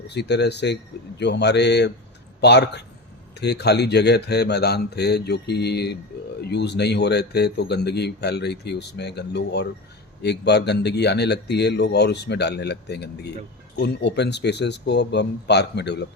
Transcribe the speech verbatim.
उसी तरह से जो हमारे पार्क थे, खाली जगह थे, मैदान थे जो कि यूज़ नहीं हो रहे थे, तो गंदगी फैल रही थी उसमें। लोग और एक बार गंदगी आने लगती है, लोग और उसमें डालने लगते हैं गंदगी। उन ओपन स्पेसेस को अब हम पार्क में डेवलप